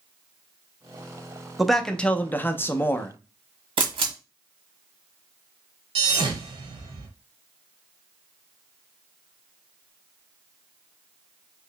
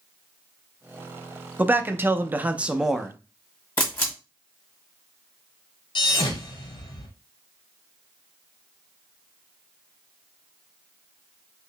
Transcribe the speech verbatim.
Go back and tell them to hunt some more.